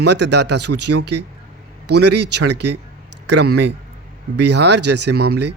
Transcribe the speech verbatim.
मतदाता सूचियों के पुनरीक्षण के क्रम में बिहार जैसे मामले